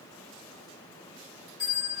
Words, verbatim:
(no speech)